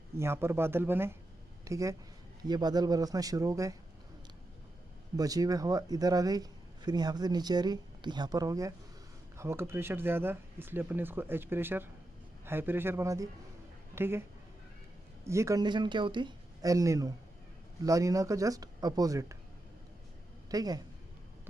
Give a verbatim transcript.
यहाँ पर बादल बने, ठीक है, ये बादल बरसना शुरू हो गए, बची हुई हवा इधर आ गई, फिर यहाँ से नीचे आ रही तो यहाँ पर हो गया हवा का प्रेशर ज़्यादा, इसलिए अपन ने इसको एच प्रेशर हाई प्रेशर बना दी, ठीक है। ये कंडीशन क्या होती, एल नीनो, ला नीना का जस्ट अपोजिट, ठीक है।